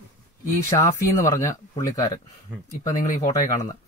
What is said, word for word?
ഈ ഷാഫി എന്ന് പറഞ്ഞ പുള്ളിക്കാരൻ, ഇപ്പൊ നിങ്ങൾ ഈ ഫോട്ടോയിൽ കാണുന്ന